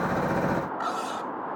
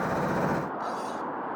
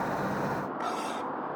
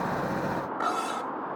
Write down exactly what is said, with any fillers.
(no speech)